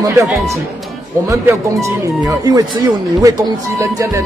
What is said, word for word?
我们不要攻击，我们不要攻击你女儿，因为只有你会攻击人家的。